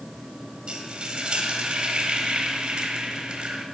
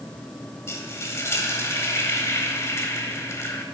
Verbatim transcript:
(no speech)